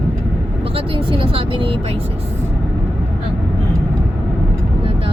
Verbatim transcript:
Baka ito yung sinasabi ni Pisces.